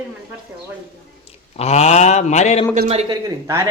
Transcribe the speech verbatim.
હા મારે મગજ મારી કરી કરી તારે